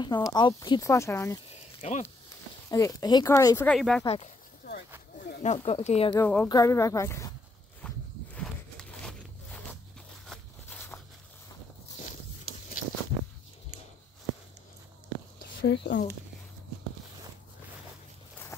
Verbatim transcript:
No, I'll keep the flashlight on you. Come on. Okay, hey Carly, you forgot your backpack. That's alright. No, go, okay, yeah, go. I'll grab your backpack. The frick? Oh.